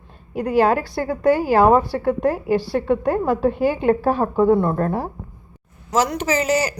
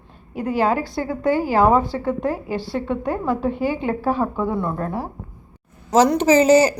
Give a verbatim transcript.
ಇದು ಯಾರಿಗೆ ಸಿಗುತ್ತೆ, ಯಾವಾಗ ಸಿಗುತ್ತೆ, ಎಷ್ಟು ಸಿಗುತ್ತೆ ಮತ್ತು ಹೇಗೆ ಲೆಕ್ಕ ಹಾಕೋದು ನೋಡೋಣ. ಒಂದು ವೇಳೆ